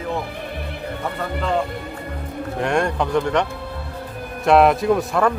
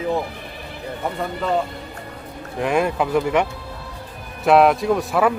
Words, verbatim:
감사합니다. 네, 감사합니다. 자, 지금 사람